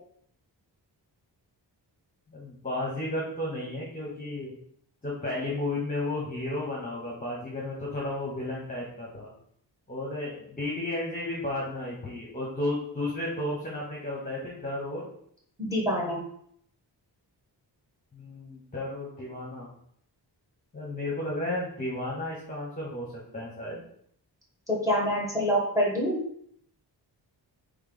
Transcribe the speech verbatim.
बाजीगर तो नहीं है, क्योंकि जब पहली मूवी में वो हीरो बना होगा, बाजीगर में तो थोड़ा वो विलन टाइप का था। और डीडीएलजे भी बाद में आई थी। और दो दूसरे दो ऑप्शन आपने क्या बताए थे, डर और दीवाना। हम्म, डर और दीवाना। यार, मेरे को लग रहा है दीवाना इसका आंसर हो सकता है शायद। तो क्या मैं आंसर लॉक कर दूं?